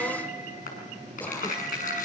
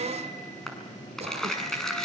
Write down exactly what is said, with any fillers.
(no speech)